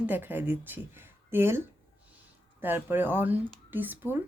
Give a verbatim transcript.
দেখাই দিচ্ছি। তেল, তারপরে ওয়ান টিস্পুন